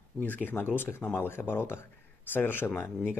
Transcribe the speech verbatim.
низких нагрузках, на малых оборотах совершенно никакого